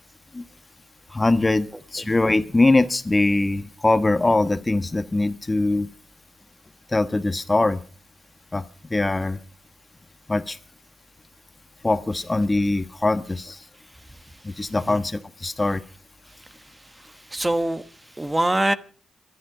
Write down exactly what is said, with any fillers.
one hundred eight minutes, they cover all the things that need to tell to the story. Uh, they are much focused on the contest, which is the concept of the story. So why